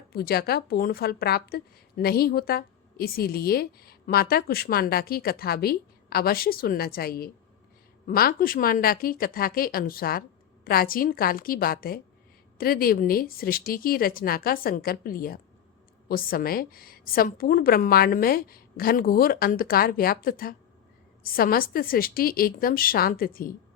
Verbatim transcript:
पूजा का पूर्ण फल प्राप्त नहीं होता। इसीलिए माता कुष्मांडा की कथा भी अवश्य सुनना चाहिए। माँ कुष्मांडा की कथा के अनुसार प्राचीन काल की बात है, त्रिदेव ने सृष्टि की रचना का संकल्प लिया। उस समय संपूर्ण ब्रह्मांड में घनघोर अंधकार व्याप्त था। समस्त सृष्टि एकदम शांत थी।